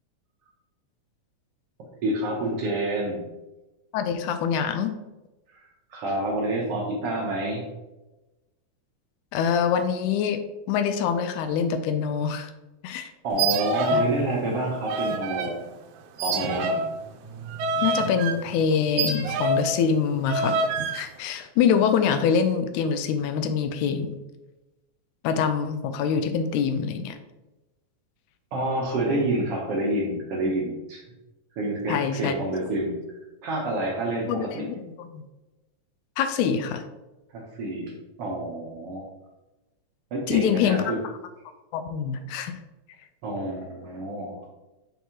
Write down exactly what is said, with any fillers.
ดีครับคุณเจนสวัสดีค่ะคุณหยางครับวันนี้ได้ซ้อมกีตาร์ไหมเอ่อวันนี้ไม่ได้ซ้อมเลยค่ะเล่นแต่เปียโน อ๋อวันนี้เล่นอะไรไปบ้างครับเป็นโนซ้อมแล้วน่าจะเป็นเพลงของ The Sim อะค่ะไม่รู้ว่าคุณหยางเคยเล่นเกม The Sim ไหมมันจะมีเพลงประจำของเขาอยู่ที่เป็นธีมอะไรเงี้ยอ๋อเคยได้ยินครับเคยได้ยินเคยได้ยินเคยยินเพลใช่งเพลใช่งของเดอะซิมภาคอะไรถ้าเล่นปกติภาคสี่ค่ะภาคสี่อ๋อเฮ้ยจเจ๋งริงๆเพลงภาคนะเนี่ยคือสามภาคสองรอบหนึ่งอะอ๋อ